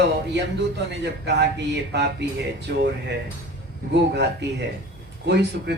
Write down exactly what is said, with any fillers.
तो यमदूतों ने जब कहा कि ये पापी है, चोर है, गोघाती है, कोई सुकृत